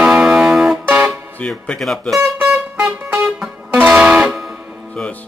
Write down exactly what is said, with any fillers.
So you're picking up the, so it's